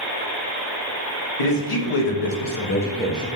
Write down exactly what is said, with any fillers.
It is equally the business of education